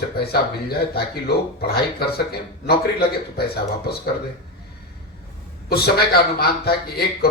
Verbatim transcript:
पैसा मिल जाए ताकि लोग पढ़ाई कर सकें, नौकरी लगे तो पैसा वापस कर दें। उस समय का अनुमान था कि एक